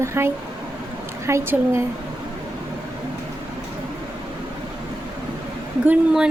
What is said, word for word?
Hi hi சொல்லுங்கள். Good morning.